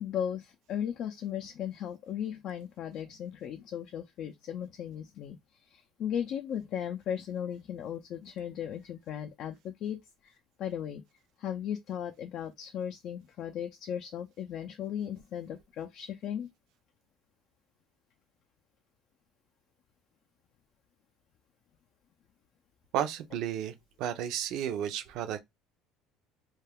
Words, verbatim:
Both early customers can help refine products and create social fit simultaneously. Engaging with them personally can also turn them into brand advocates. By the way, have you thought about sourcing products yourself eventually instead of dropshipping? Possibly, but I see which product